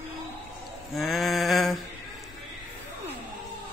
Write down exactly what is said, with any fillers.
Uh...